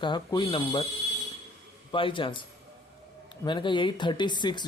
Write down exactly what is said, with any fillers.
कहा कोई number by chance, मैंने कहा यही थर्टी सिक्स